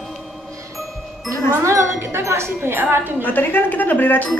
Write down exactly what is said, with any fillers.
Gimana kalau kita kasih banyak racun? Ya? Oh, tadi kan kita udah beli racun kan?